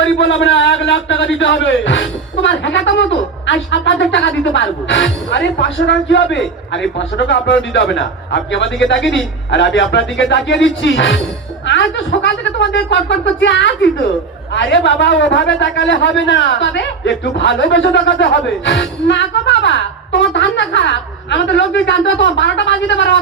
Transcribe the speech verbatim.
বললাম না এক লাখ টাকা দিতে হবে। তোমার হেকাতো মতো আমি সাত হাজার টাকা দিতে পারবো। আরে পাঁচশো টাকা কি হবে? আরে পাঁচশো টাকা আপনারও দিতে হবে না, আপনি আমার দিকে তাকিয়ে দিন আর আমি আপনার দিকে তাকিয়ে দিচ্ছি। আজ তো সকাল থেকে তোমাদের কটকট করছি আজই তো। আরে বাবা ওভাবে তাকালে হবে না, তবে একটু ভালোবেসে তাকাতে হবে। না গো বাবা তোমার ধান্দা খারাপ, আমাদের লোক জানতে তোমার বারোটা বাজিতে পারো।